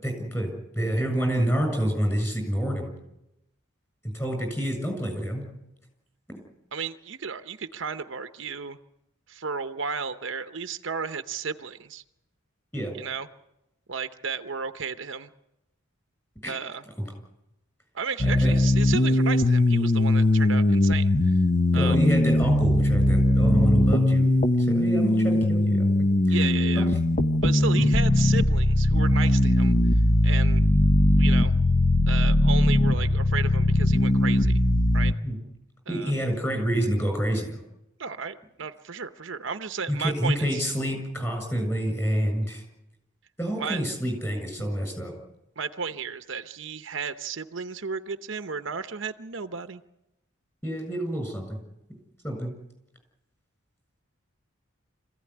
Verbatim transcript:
they, but they, everyone in Naruto's one, they just ignored him and told their kids, don't play with him. I mean, you could you could kind of argue for a while there, at least Gaara had siblings. Yeah. You know? Like, that were okay to him. Uh, I mean, actually, his, his siblings were nice to him. He was the one that turned out insane. Um, he had that uncle who tried to, the only one who loved you. He said, hey, I'm going to try to kill you. Yeah, yeah, yeah. But still, he had siblings who were nice to him and, you know, uh, only were, like, afraid of him because he went crazy, right? Uh, he had a great reason to go crazy. No, I, no, for sure, for sure. I'm just saying, my point is... He can't sleep constantly, and the whole my, sleep thing is so messed up. My point here is that he had siblings who were good to him, where Naruto had nobody. Yeah, he had a little something. Something.